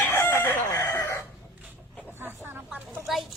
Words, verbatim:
Sarapan to guys.